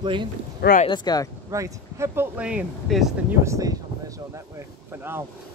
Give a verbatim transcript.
Lane. Right, let's go. Right, Headboat Lane is the newest station on the Merseyrail network for now.